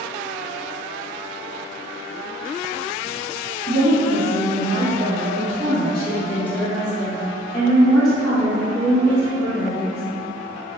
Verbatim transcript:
Definitely, the character of the film shifted to a wrestler, and remorse covered the role-based protagonist.